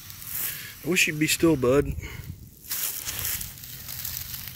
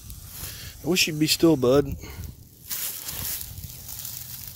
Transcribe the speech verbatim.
I wish you'd be still, bud.